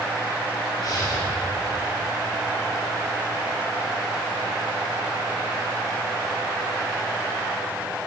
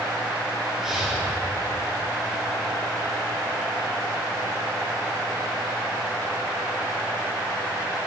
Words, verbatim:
(no speech)